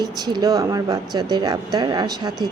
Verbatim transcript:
এই ছিল আমার বাচ্চাদের আবদার। আর সাথে